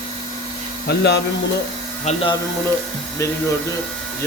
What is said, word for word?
Halil abim bunu Halil abim bunu beni gördü.